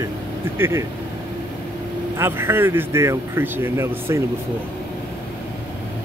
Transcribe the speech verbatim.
I've heard of this damn creature and never seen it before.